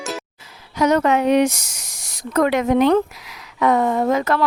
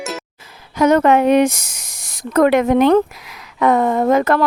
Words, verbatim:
Hello guys, good evening. Uh, welcome